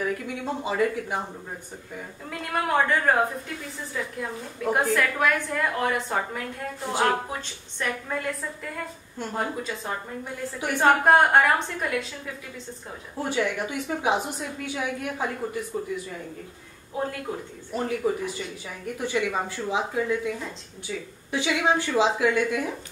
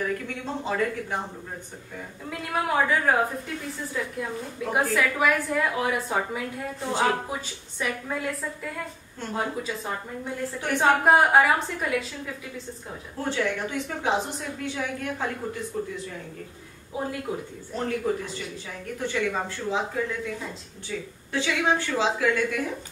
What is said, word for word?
कि minimum order कितना हम लोग रख सकते हैं? मिनिमम ऑर्डर फिफ्टी पीसेस रखे हमने, बिकॉज सेट वाइज है और असॉर्टमेंट है, तो आप कुछ सेट में ले सकते हैं और कुछ असॉर्टमेंट में ले सकते हैं, तो, तो आपका आराम से कलेक्शन फिफ्टी पीसेस का हो जाएगा हो जाएगा तो इसमें प्लाजो सेट भी जाएंगे या खाली कुर्तीज कुर्तीज जाएंगे? ओनली कुर्तीज ओनली कुर्तीज चली जाएंगी। तो चलिए मैम शुरुआत कर लेते हैं। हाँ जी जी तो चलिए मैम शुरुआत कर लेते हैं।